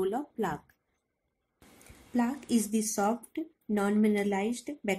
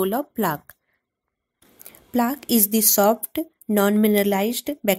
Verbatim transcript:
of plaque. Plaque is the soft, non-mineralized bacteria